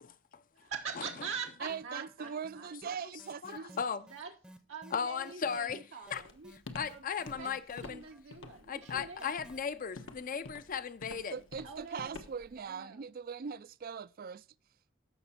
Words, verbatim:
Hey, that's the word of the day. Oh, oh, I'm sorry. I, I have my mic open. I, I, I have neighbors. The neighbors have invaded. It's the, it's the password now. You have to learn how to spell it first.